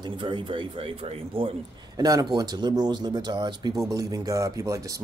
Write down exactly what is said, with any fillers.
Very, very, very, very important. And not important to liberals, libertards, people who believe in God, people like to